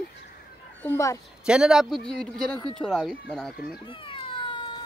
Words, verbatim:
कुंभार channel आपको YouTube channel क्यों छोड़ा अभी बना करने के लिए?